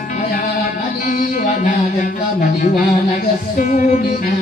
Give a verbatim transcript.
Maliwanag ang maliwanag ang sulit.